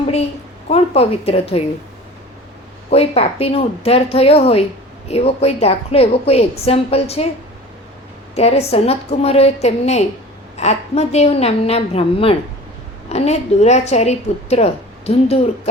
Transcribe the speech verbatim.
સાંભળી કોણ પવિત્ર થયું? કોઈ પાપીનો ઉદ્ધાર થયો હોય એવો કોઈ દાખલો, એવો કોઈ એક્ઝામ્પલ છે? ત્યારે સનતકુમારોએ તેમને આત્મદેવ નામના બ્રાહ્મણ અને દુરાચારી પુત્ર ધુંધુર